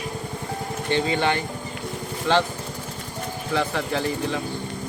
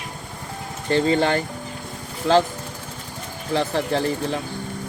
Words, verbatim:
Table I plus plus আর জ্বালিয়ে দিলাম।